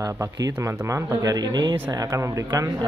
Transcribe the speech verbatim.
Pagi teman-teman, pagi hari ini saya akan memberikan